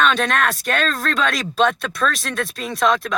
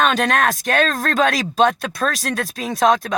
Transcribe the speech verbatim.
and ask everybody but the person that's being talked about